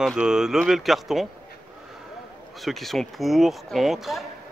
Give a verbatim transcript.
De lever le carton, ceux qui sont pour, contre.